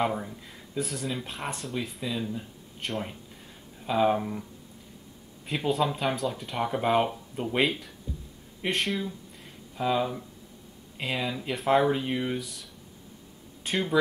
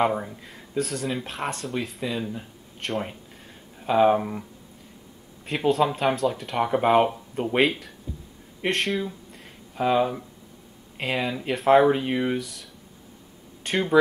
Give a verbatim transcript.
soldering. This is an impossibly thin joint. Um, people sometimes like to talk about the weight issue, um, and if I were to use two bricks